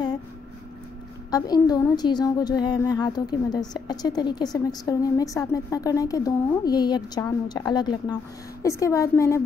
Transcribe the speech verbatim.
है। अब इन दोनों चीज़ों को जो है मैं हाथों की मदद से अच्छे तरीके से मिक्स करूँगी। मिक्स आपने इतना करना है कि दोनों ये यकजान हो जाए, अलग अलग ना हो। इसके बाद मैंने